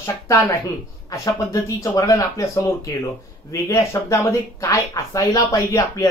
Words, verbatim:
आवश्यकता नाही अशा पद्धतीचं वर्णन आपल्या समोर केलं. वेगळ्या शब्दामध्ये काय असायला पाहिजे आपल्या